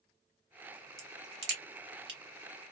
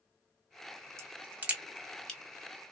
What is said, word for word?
(no speech)